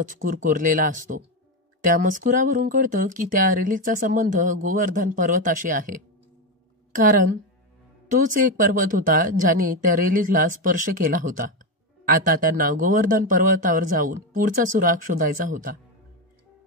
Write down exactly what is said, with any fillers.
मजकूर कोरलेला असतो. त्या मजकुरावरून कळतं की त्या रिलीजचा संबंध गोवर्धन पर्वताशी आहे, कारण तोच एक पर्वत होता ज्याने त्या रिलीजला स्पर्श केला होता. आता त्यांना गोवर्धन पर्वतावर जाऊन पुढचा सुराग शोधायचा होता.